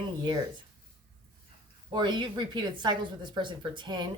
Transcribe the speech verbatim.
years. Or you've repeated cycles with this person for ten